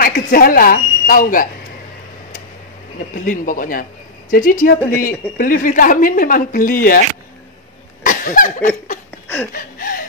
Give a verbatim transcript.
gejala, tahu nggak? Nyebelin pokoknya. Jadi dia beli beli vitamin memang beli ya.